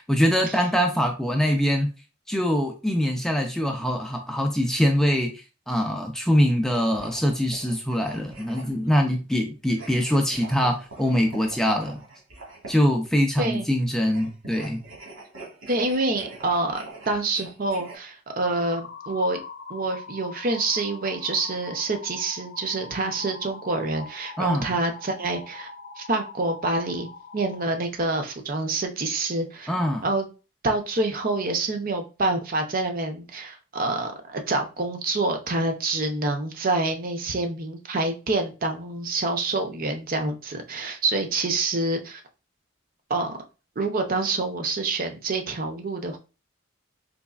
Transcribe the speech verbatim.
我觉得单单法国那边就一年下来就有好好好几千位啊、呃出名的设计师出来了，那那你别别别说其他欧美国家了，就非常对。竞争。对，对，因为呃，当时候呃，我我有认识一位就是设计师，就是他是中国人，然后嗯他在法国巴黎念了那个服装设计师，嗯然后到最后也是没有办法在那边呃找工作，他只能在那些名牌店当销售员这样子，所以其实。呃，如果当时我是选这条路的